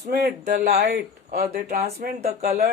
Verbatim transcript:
transmit the light or they transmit the color